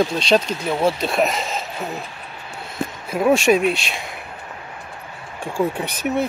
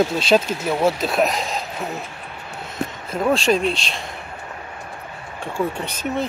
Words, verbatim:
Площадки для отдыха. Хорошая вещь. Какой красивый